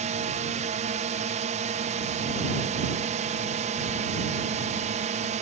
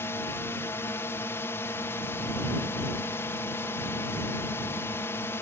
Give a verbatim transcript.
(no speech)